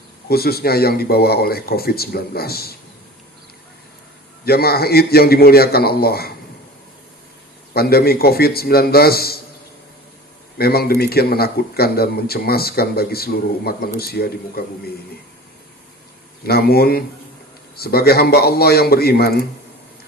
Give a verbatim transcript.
khususnya yang dibawa oleh covid sembilan belas. Jamaah Id yang dimuliakan Allah, pandemi covid sembilan belas memang demikian menakutkan dan mencemaskan bagi seluruh umat manusia di muka bumi ini. Namun, sebagai hamba Allah yang beriman,